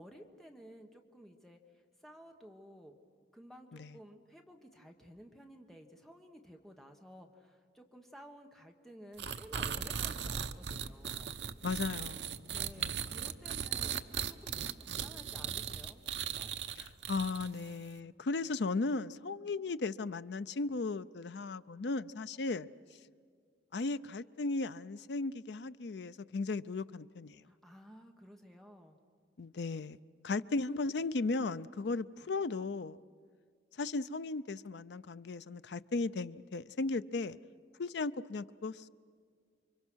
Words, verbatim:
어릴 때는 쪼끔 이제 싸워도 금방 네. 쪼끔 회복이 잘 되는 편인데 이제 성인이 되고 나서 쪼끔 싸운 갈등은 꽤나 오래가는 것 같거든요. 맞아요. 네. 그럴 때는 쪼끔 곤란하지 않으세요? 정말? 아 네. 그래서 저는 성인이 돼서 만난 친구들하고는 사실 아예 갈등이 안 생기게 하기 위해서 굉장히 노력하는 편이에요. 아 그러세요? 네. 갈등이 한 번 생기면 그거를 풀어도 사실 성인 돼서 만난 관계에서는 갈등이 댕 되 생길 때 풀지 않고 그냥 그것